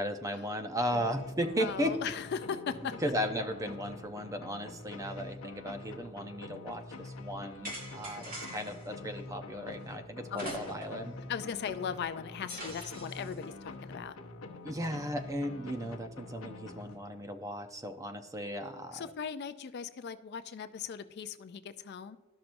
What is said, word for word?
is my one. Uh, because I've never been one for one, but honestly, now that I think about it, he's been wanting me to watch this one. Uh, that's kind of that's really popular right now. I think it's called oh, Love Island. I was gonna say Love Island. It has to be. That's the one everybody's talking about. Yeah, and you know that's been something he's one wanting me to watch. So honestly, uh, So Friday night, you guys could like watch an episode apiece when he gets home.